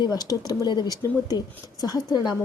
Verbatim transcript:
అష్టోత్తరము లేదా విష్ణుమూర్తి సహస్రనామం